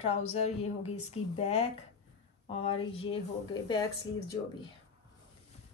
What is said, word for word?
Trouser, ये होगी इसकी बैक और ये हो गए बैक स्लीव्स जो भी।